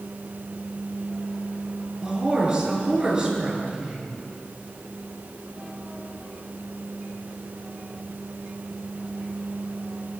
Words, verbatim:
A horse, a horse, cried the king.